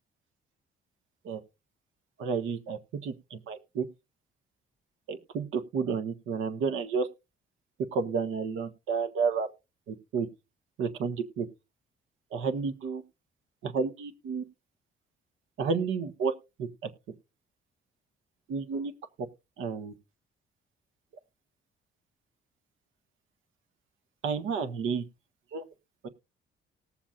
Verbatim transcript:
Yeah. What I do is I put it in my plate. I put the food on it. When I'm done, I just pick up the nylon, the, the wrap, I throw it, return the plate. I hardly do, I hardly do, I hardly wash it actually. Usually cup and I know I'm lazy. Just, but